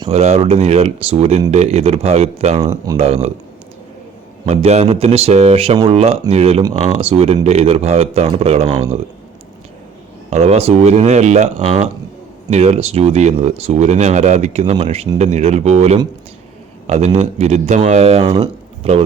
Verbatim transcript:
ഒരാളുടെ നിഴൽ സൂര്യൻ്റെ എതിർഭാഗത്താണ് ഉണ്ടാകുന്നത്. മധ്യാഹ്നത്തിന് ശേഷമുള്ള നിഴലും ആ സൂര്യൻ്റെ എതിർഭാഗത്താണ് പ്രകടമാകുന്നത്. അഥവാ സൂര്യനെയല്ല ആ നിഴൽ സ്തുതി ചെയ്യുന്നത്, സൂര്യനെ ആരാധിക്കുന്ന മനുഷ്യൻ്റെ നിഴൽ പോലും അതിന് വിരുദ്ധമായാണ്